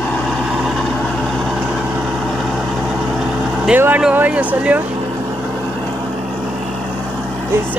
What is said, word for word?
દેવાનો હોય સલ્યો